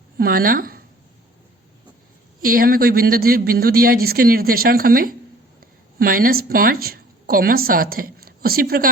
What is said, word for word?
माना ए हमें कोई बिंदु बिंदु दिया है जिसके निर्देशांक हमें माइनस पाँच कॉमा सात है। उसी प्रकार